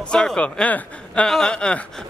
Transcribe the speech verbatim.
Circle. Uh, uh, uh, uh.